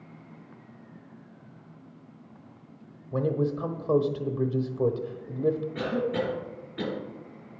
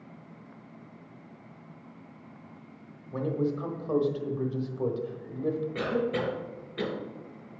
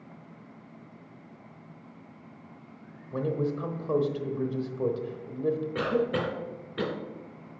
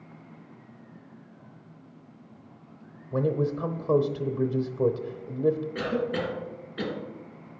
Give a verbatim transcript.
When it was come close to the bridge's foot, it lifted